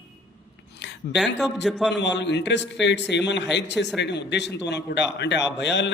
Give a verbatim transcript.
bank of Japan వాళ్ళు interest rates ఏమైనా hike చేశారనే ఉద్దేశంతోన కూడా, అంటే ఆ భయాలను